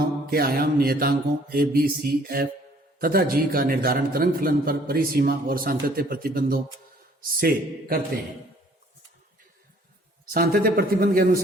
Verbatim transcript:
के आयाम नियतांकों A B C F तथा जी का निर्धारण तरंग फलन पर परिसीमा और सांतत्य प्रतिबंधों से करते हैं। सांतत्य प्रतिबंध के अनुसार